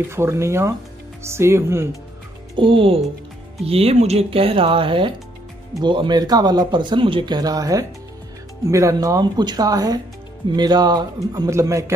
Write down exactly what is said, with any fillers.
California से हूँ। ओ, ये मुझे कह रहा है, वो अमेरिका वाला पर्सन मुझे कह रहा है, मेरा नाम पूछ रहा है, मेरा मतलब मैं